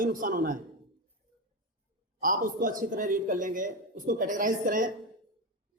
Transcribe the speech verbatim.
नुकसान होना है। आप उसको अच्छी तरह रीड कर लेंगे, उसको कैटेगराइज करें